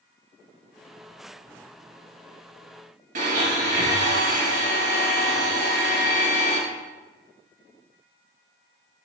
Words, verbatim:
(no speech)